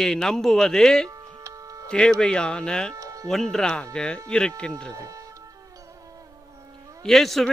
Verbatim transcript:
நம்புவதே தேவையான ஒன்றாக இருக்கின்றது. இயேசுவே